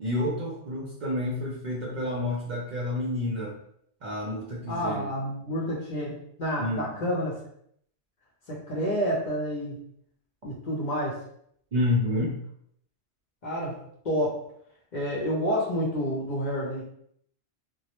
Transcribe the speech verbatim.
E outro Horcrux também foi feita pela morte daquela menina, a Murta Kijemi. Ah, a Murta Tchene, da, da Hum. Câmara Se- Secreta e, e tudo mais. Uhum. Cara, top. É, eu gosto muito do Hurley.